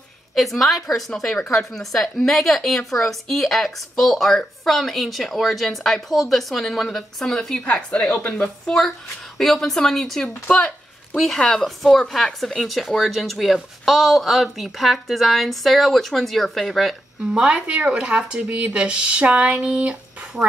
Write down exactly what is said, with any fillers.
is my personal favorite card from the set, Mega Ampharos E X Full Art from Ancient Origins. I pulled this one in one of the some of the few packs that I opened before we opened some on YouTube, but we have four packs of Ancient Origins. We have all of the pack designs. Sarah, which one's your favorite? My favorite would have to be the shiny